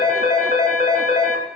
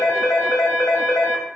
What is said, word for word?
(no speech)